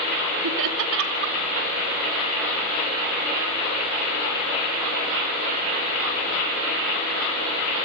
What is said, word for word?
(no speech)